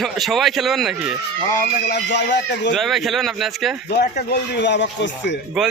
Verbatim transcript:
সবাই খেলবেন নাকি? জয় ভাই খেলবেন আপনি আজকে? জয় একটা গোল দিবে, গোল